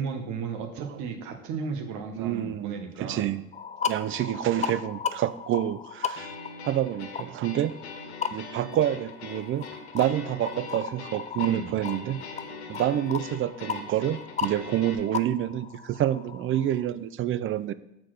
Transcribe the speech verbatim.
공무원 공무는 어차피 같은 형식으로 항상 음, 보내니까. 그치. 양식이 거의 대부분 같고 하다 보니까. 근데 이제 바꿔야 될 부분은 나는 다 바꿨다고 생각하고 공문을 보냈는데 나는 못 찾았던 거를 이제 공문을 올리면은 이제 그 사람들은 어 이게 이렇네 저게 저렇네